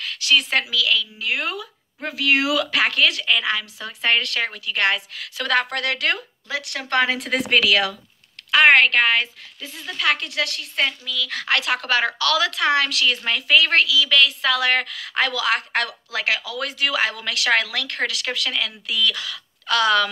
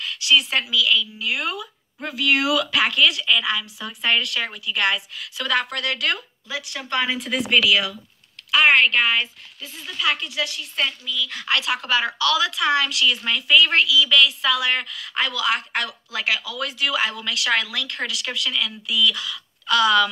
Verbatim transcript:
She sent me a new review package, and I'm so excited to share it with you guys. So without further ado, let's jump on into this video. Alright guys, this is the package that she sent me. I talk about her all the time. She is my favorite eBay seller. I will, I, like I always do, I will make sure I link her description in the um,